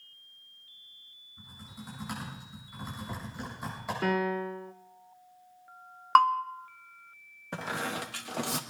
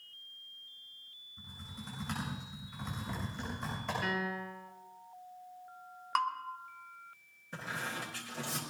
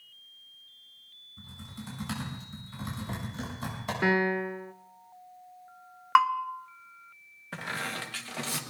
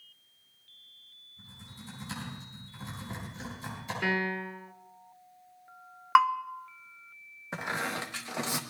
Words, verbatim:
(no speech)